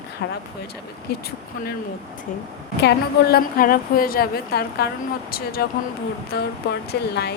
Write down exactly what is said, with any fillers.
খারাপ হয়ে যাবে কিছুক্ষণের মধ্যে। কেন বললাম খারাপ হয়ে যাবে, তার কারণ হচ্ছে যখন ভোট দেওয়ার পর যে লাইট